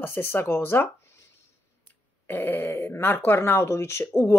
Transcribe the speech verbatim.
la stessa cosa, eh, Marco Arnautovic uguale.